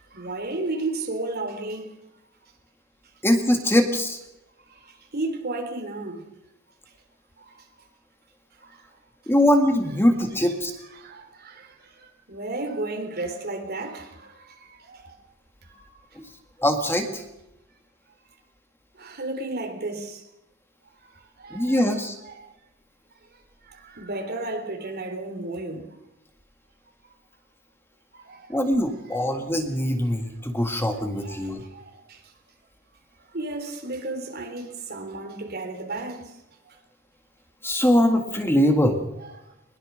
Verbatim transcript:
Why are you eating so loudly? It's the chips. Eat quietly now. You want me to mute the chips? Where are you going dressed like that? Outside? Looking like this. Yes. Better I'll pretend I don't know you. Why do you always need me to go shopping with you? Yes, because I need someone to carry the bags. So I'm a free labor.